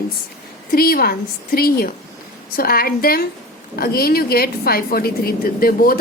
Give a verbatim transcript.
three ones, three here. So add them. Again you get five forty-three. They both